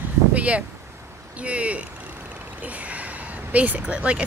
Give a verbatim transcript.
But yeah, you basically, like, if